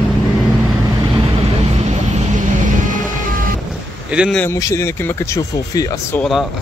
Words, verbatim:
اذا مشاهدينا كما كتشوفوا في الصوره